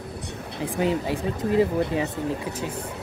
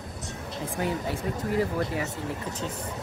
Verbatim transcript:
Hij is mijn, hij is mijn tweede woord, ja, zijn lekker chef.